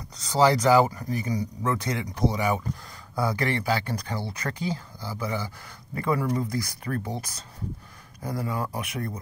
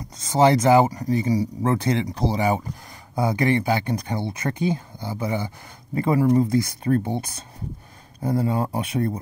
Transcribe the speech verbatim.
slides out, and you can rotate it and pull it out. Uh, getting it back in is kind of a little tricky, uh, but uh, let me go ahead and remove these three bolts, and then I'll, I'll show you what